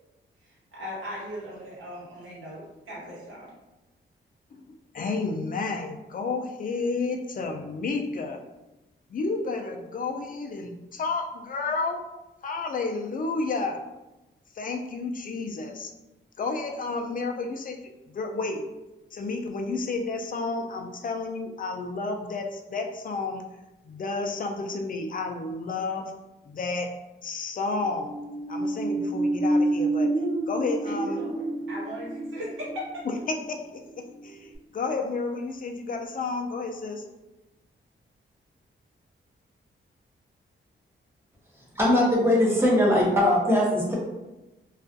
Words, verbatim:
I, I yield on that, um, on that note. God bless y'all. Amen. Go ahead, Tamika. You better go ahead and talk, girl. Hallelujah. Thank you, Jesus. Go ahead, um, Miracle. You said, wait, Tamika, when you said that song, I'm telling you, I love that. That song does something to me. I love that song. I'm going to sing it before we get out of here, but go ahead. Um, I wanted you to. Go ahead, Miracle. You said you got a song. Go ahead, sis. I'm not the greatest singer like uh, Pastor